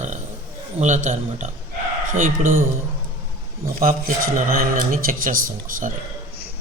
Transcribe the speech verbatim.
మూలత అనమాట. సో ఇప్పుడు మా పాప తెచ్చిన రాయిలన్నీ చెక్ చేస్తాం ఒకసారి.